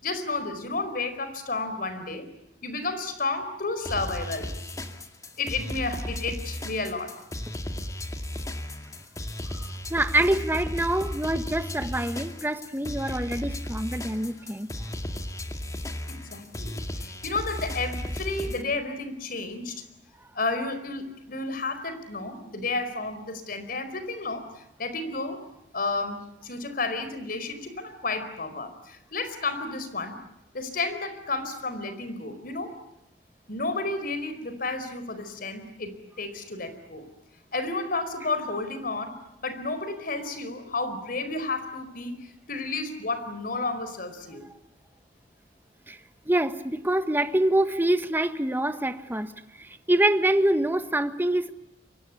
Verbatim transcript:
Just know this, you don't wake up strong one day, you become strong through survival. It hit me, a- it hit me a lot. Yeah, and if right now you are just surviving, trust me, you are already stronger than you think. Exactly. You know that the every the day everything changed. Uh, you'll, you'll you'll have that no. The day I found this strength, everything no. Letting go, um, future courage, and relationship, and a quiet power. Let's come to this one. The strength that comes from letting go. You know, nobody really prepares you for the strength it takes to let go. Everyone talks about holding on, but nobody tells you how brave you have to be to release what no longer serves you. Yes, because letting go feels like loss at first. Even when you know something is